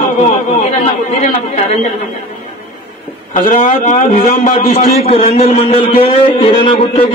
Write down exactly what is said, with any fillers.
हजरत Nizamabad district Ranjan मंडल के ईराना गुट्टे